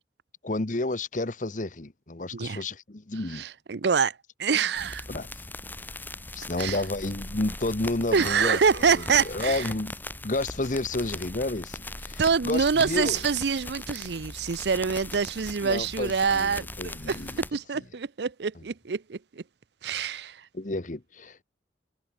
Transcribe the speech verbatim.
quando eu as quero fazer rir. Não gosto das pessoas rirem de mim. Claro. Pronto. Senão andava aí todo nu na rua. Gosto de fazer as pessoas rir, não era isso? Todo gosto nu, não sei eu. se fazias muito rir. Sinceramente, acho que fazias mais chorar. Fazia rir.